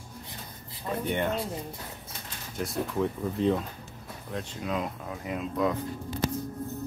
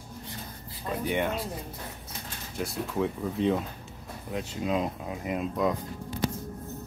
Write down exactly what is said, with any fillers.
But yeah, just a quick review. I'll let you know how him buff.